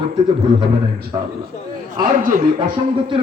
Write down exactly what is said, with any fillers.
করতে যে ভুল হবে না ইনশাআল্লাহ। আর যদি অসঙ্গতির